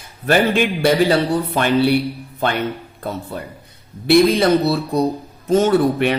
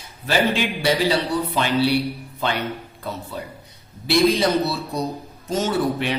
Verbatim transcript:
When did baby langur finally find comfort? Baby लंगूर को पूर्ण रूपेण